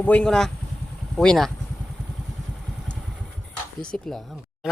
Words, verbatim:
Bubuin ko na. Uwi na. Basic lang.